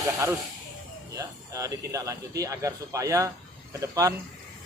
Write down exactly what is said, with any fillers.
juga harus ya ditindaklanjuti agar supaya ke depan